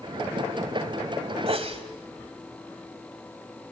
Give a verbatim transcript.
(no speech)